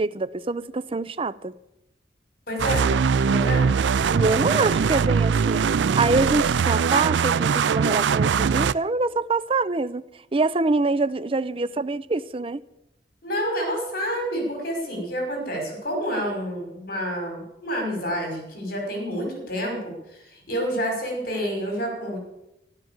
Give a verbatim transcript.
jeito da pessoa, você tá sendo chata. Pois é. Eu não acho que é bem assim. Aí a gente se afasta, a gente tem uma relação assim, então é melhor se afastar mesmo. E essa menina aí já, já devia saber disso, né? Não, ela sabe, porque assim, o que acontece? Como é um- uma, uma amizade que já tem muito tempo, eu já aceitei, eu já